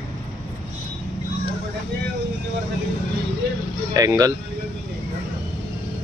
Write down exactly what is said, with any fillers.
angle